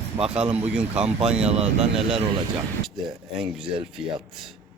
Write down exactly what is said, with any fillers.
Bakalım bugün kampanyalarda neler olacak. İşte en güzel fiyat.